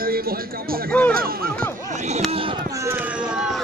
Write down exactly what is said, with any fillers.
Ibu Helka bola kita.